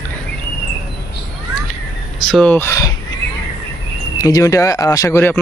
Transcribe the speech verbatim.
so এই জমিটা আশা করি